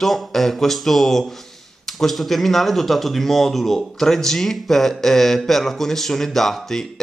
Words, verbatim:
eh, questo, questo terminale è dotato di modulo tre G per, eh, per la connessione dati